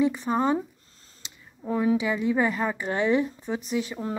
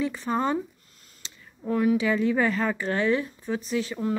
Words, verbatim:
fahren. Und der liebe Herr Grell wird sich um